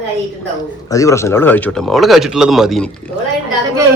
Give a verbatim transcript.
അത് പ്രശ്നമില്ല, അവള് കഴിച്ചോട്ടെ, അവള് കഴിച്ചിട്ടുള്ളത് മതി എനിക്ക്.